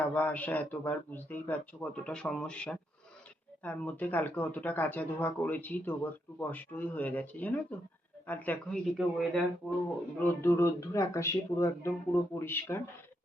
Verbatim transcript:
যাওয়া আসা এতবার, বুঝতেই পারছো কতটা সমস্যা। তার মধ্যে কালকে অতটা কাচা ধোয়া করেছি, তবু একটু কষ্টই হয়ে গেছে জানো তো। আর দেখো এদিকে ওয়েদার পুরো রোদ্দুর রোদ্দুর, আকাশে পুরো একদম পুরো পরিষ্কার,